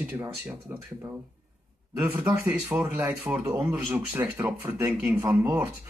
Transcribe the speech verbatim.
situatie had, dat gebouw. De verdachte is voorgeleid voor de onderzoeksrechter op verdenking van moord.